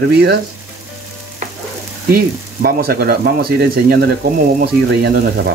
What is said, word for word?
hervidas y vamos a, vamos a ir enseñándole cómo vamos a ir rellenando nuestra papa.